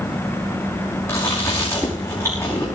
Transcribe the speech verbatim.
(no speech)